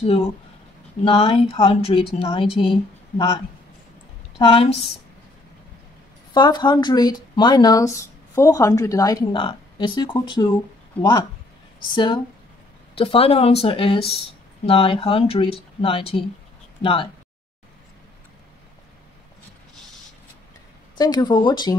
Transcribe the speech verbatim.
to nine hundred ninety-nine times five hundred minus four hundred ninety-nine is equal to one. So the final answer is nine hundred ninety-nine. Thank you for watching.